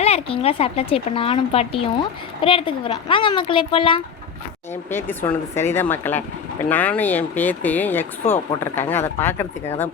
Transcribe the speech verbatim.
நல்லா இருக்கீங்களா? சாப்பிட்டாச்சு. இப்போ நானும் பாட்டியும் ஒரு இடத்துக்கு போகிறோம். வாங்க மக்களே போகலாம். என் பேத்தி சொன்னது சரிதான் மக்களே. இப்போ நானும் என் பேத்தியும் எக்ஸ்போ போட்டிருக்காங்க, அதை பார்க்குறதுக்காக தான்